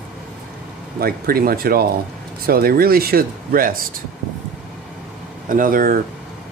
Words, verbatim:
like pretty much at all. So they really should rest another